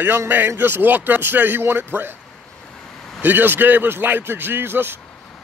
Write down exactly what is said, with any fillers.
A young man just walked up and said he wanted prayer. He just gave his life to Jesus.